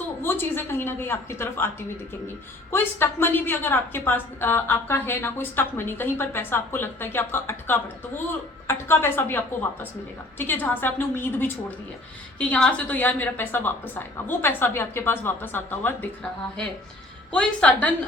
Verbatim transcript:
तो वो चीज़ें कहीं ना कहीं आपकी तरफ आती हुई दिखेंगी। कोई स्टक मनी भी अगर आपके पास आ, आपका है ना, कोई स्टक मनी, कहीं पर पैसा आपको लगता है कि आपका अटका पड़ा, तो वो अटका पैसा भी आपको वापस मिलेगा, ठीक है। जहाँ से आपने उम्मीद भी छोड़ दी है कि यहाँ से तो यार मेरा पैसा वापस आएगा, वो पैसा भी आपके पास वापस आता हुआ दिख रहा है। कोई सडन